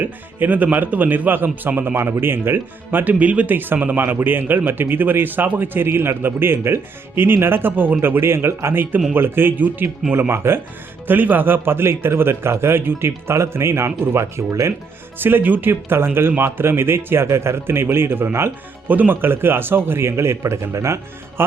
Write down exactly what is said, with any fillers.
எனது மருத்துவ நிர்வாகம் சம்பந்தமான விடயங்கள் மற்றும் வில்வித்தை சம்பந்தமான விடயங்கள் மற்றும் இதுவரை சாவகச்சேரியில் நடந்த விடயங்கள், இனி நடக்கப் போகின்ற விடயங்கள் அனைத்தும் உங்களுக்கு யூடியூப் மூலமாக தெளிவாக பதிலை தருவதற்காக யூடியூப் தளத்தினை நான் உருவாக்கியுள்ளேன். சில யூடியூப் தளங்கள் மாத்திரம் எதேச்சையாக கருத்தினை வெளியிடுவதனால் பொதுமக்களுக்கு அசௌகரியங்கள் ஏற்படுகின்றன.